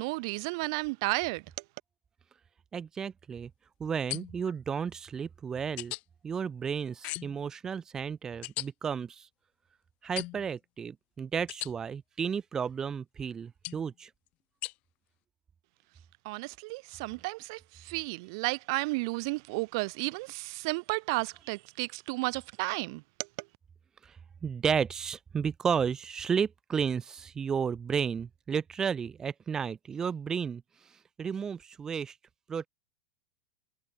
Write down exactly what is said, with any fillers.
No reason when I'm tired. Exactly. When you don't sleep well, your brain's emotional center becomes hyperactive. That's why teeny problems feel huge. Honestly, sometimes I feel like I'm losing focus. Even simple task takes takes too much of time. That's because sleep cleans your brain. Literally, at night, your brain removes waste,